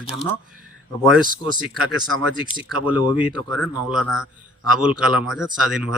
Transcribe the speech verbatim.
জন্য বয়স্ক শিক্ষাকে সামাজিক শিক্ষা বলে অভিহিত করেন মাওলানা আবুল কালাম আজাদ স্বাধীন